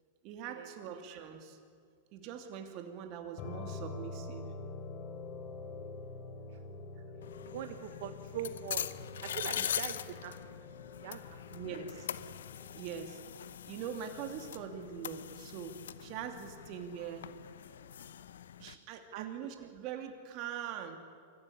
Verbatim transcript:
He had two options. He just went for the one that was more submissive. The one he could control more. I feel like the guy is a narcissist. Yeah. Yes, yes. You know, my cousin studied law, so she has this thing where, and, and you know, she's very calm.